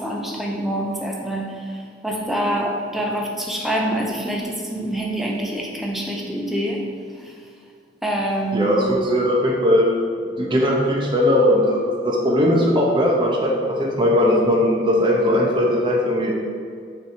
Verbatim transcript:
anstrengend morgens erstmal was da darauf zu schreiben. Also vielleicht ist es mit dem Handy eigentlich echt keine schlechte Idee. Ähm ja, es funktioniert perfekt, weil es geht halt viel schneller und das Problem ist auch, ja, man schreibt passiert manchmal, dass man das einem so ein, zwei Details irgendwie